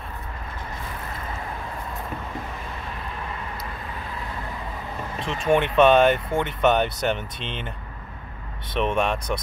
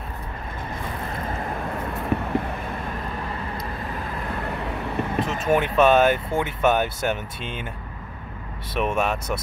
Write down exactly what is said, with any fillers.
two twenty-five, forty-five, seventeen. So that's a